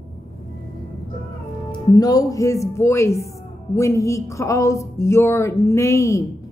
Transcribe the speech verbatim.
Know his voice when he calls your name.